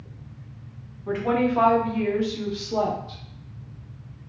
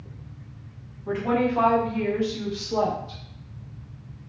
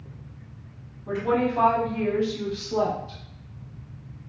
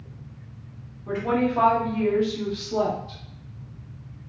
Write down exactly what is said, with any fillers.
For twenty-five years you have slept.